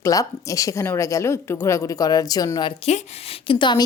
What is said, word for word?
Club, সেখানে ওরা গেল একটু ঘোরাঘুরি করার জন্য আর কি। কিন্তু আমি